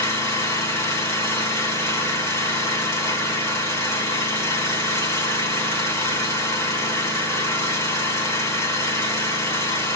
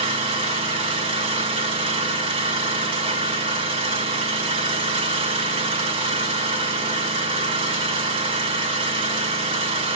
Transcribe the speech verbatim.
(no speech)